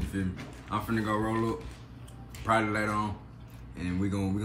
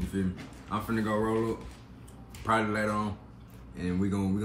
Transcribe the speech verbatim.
You feel me? I'm finna go roll up, probably later on, and then we gonna we